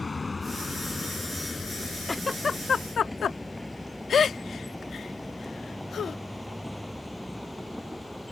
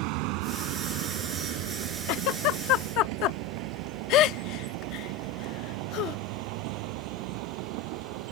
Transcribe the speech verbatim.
(no speech)